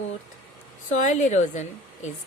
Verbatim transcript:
Fourth, soil erosion is